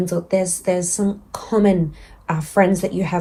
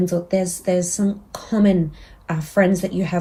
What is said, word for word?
So there's there's some common uh, friends that you have